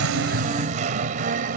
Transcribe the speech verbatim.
(no speech)